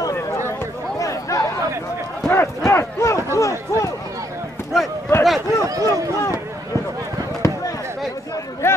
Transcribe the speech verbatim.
Right, right, right.